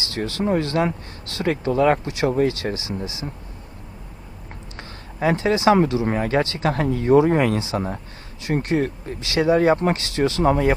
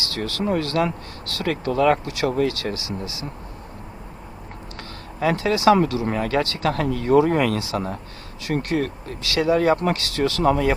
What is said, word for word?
istiyorsun. O yüzden sürekli olarak bu çaba içerisindesin. Enteresan bir durum ya. Gerçekten hani yoruyor insanı. Çünkü bir şeyler yapmak istiyorsun ama yap